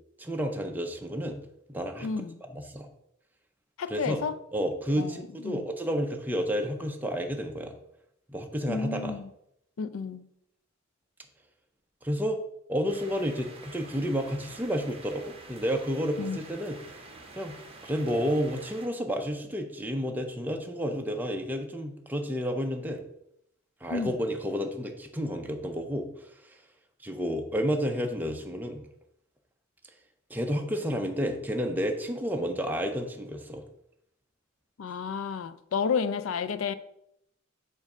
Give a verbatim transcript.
친구랑 다니던 여자친구는 나랑 학교에서 음. 만났어. 그래서 학교에서? 어, 그 어. 친구도 어쩌다 보니까 그 여자애를 학교에서도 알게 된 거야. 뭐 학교 생활 하다가. 음. 음, 음. 그래서 어느 순간에 이제 갑자기 둘이 막 같이 술 마시고 있더라고. 근데 내가 그거를 봤을 음. 때는 그냥 그래 뭐, 뭐 친구로서 마실 수도 있지. 뭐 내 전 여자친구 가지고 내가 얘기하기 좀 그러지라고 했는데 알고 음. 보니 그거보다 좀 더 깊은 관계였던 거고. 그리고 얼마 전에 헤어진 여자친구는 걔도 학교 사람인데 걔는 내 친구가 먼저 알던 친구였어. 아, 너로 인해서 알게 된